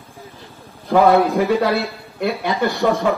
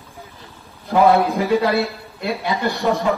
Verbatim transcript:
secretary এত